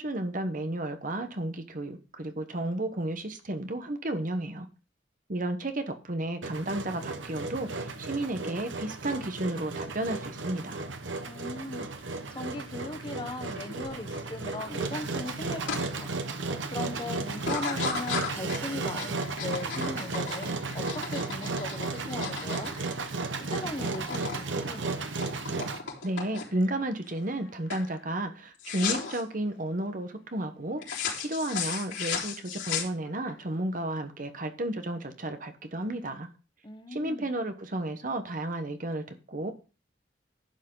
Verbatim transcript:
응답 매뉴얼과 정기 교육, 그리고 정보 공유 시스템도 함께 운영해요. 이런 체계 덕분에 담당자가 바뀌어도 시민에게 비슷한 기준으로 답변할 수 있습니다. 음, 정기 교육이랑 매뉴얼이 있으면 유연성이 생길 것 같아. 그런데 인터넷에는 갈등이 많을 때 시민 의견을 어떻게 중립적으로 소통하는 거야? 소통하는 요즘이 궁금해. 네, 민감한 주제는 담당자가 중립적인 언어로 소통하고 필요하면 외부 조정위원회나 전문가와 함께 갈등 조정 절차를 밟기도 합니다. 시민 음, 패널을 구성해서 다양한 의견을 듣고